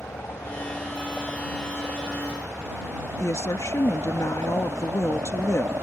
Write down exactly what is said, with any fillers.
The assertion and denial of the will to live